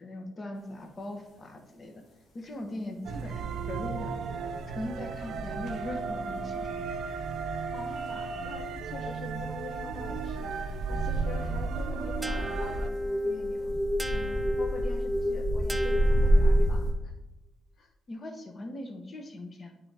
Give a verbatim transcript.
那种段子啊、包袱啊之类的，就这种电影基本上人类的可能再看一遍没有任何问题。啊，那确实是一个微说到的是，那其实还真的有很多电影，嗯，包括电视剧，我也基本上不会爱上。你会喜欢那种剧情片吗？